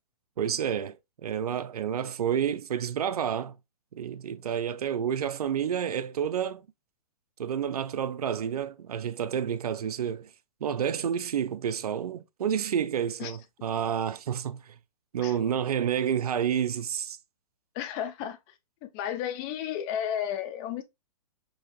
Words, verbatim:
Pois é, ela, ela foi, foi desbravar e, e tá aí até hoje. A família é toda, toda natural de Brasília. A gente até brinca às vezes, eh, Nordeste, onde fica o pessoal? Onde fica isso? Ah, não, não reneguem raízes. Mas aí é, é uma